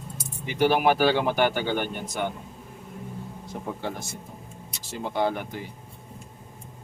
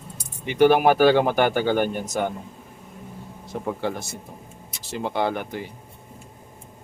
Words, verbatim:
Dito lang ma talaga matatagalan yan sa ano, sa pagkalas nito. Kasi makala to eh.